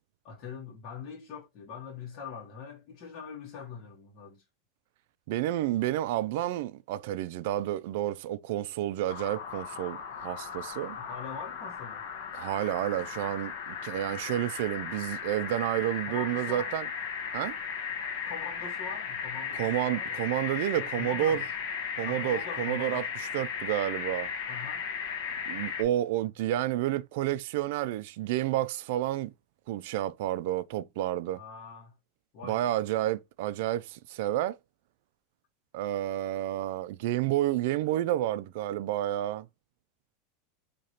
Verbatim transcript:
Atari'nin bende hiç yoktu. Bende bilgisayar vardı. Ben hep üç yaşından beri bilgisayar kullanıyorum sadece. Benim benim ablam Atarici, daha do- doğrusu o konsolcu, acayip konsol hastası. Hala var mı konsolda? Hala hala şu an, yani şöyle söyleyeyim, biz evden ayrıldığında Komandosu var zaten, mı? ha? Komandosu var mı? Komandosu falan Komand var mı? komanda değil de Commodore. Commodore. Ha, Commodore Commodore, Commodore Commodore. altmış dörttü galiba. Aha. O o yani böyle koleksiyoner Gamebox falan kul şey yapardı, o toplardı. Aa, vay Baya be. acayip acayip sever. Ee, Game Boy Game Boy'u da vardı galiba ya.